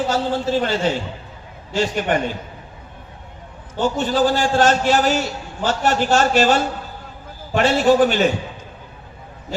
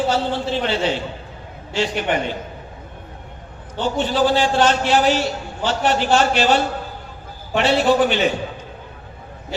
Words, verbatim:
प्रधानमंत्री बने थे देश के पहले, तो कुछ लोगों ने ऐतराज किया भाई मत का अधिकार केवल पढ़े लिखों को मिले।